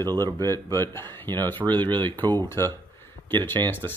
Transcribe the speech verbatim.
it a little bit, but you know, it's really, really cool to get a chance to